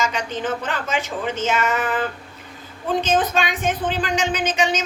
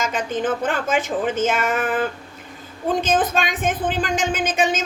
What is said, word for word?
का तीनों पुरों पर छोड़ दिया। उनके उस बाण से सूर्यमंडल में निकलने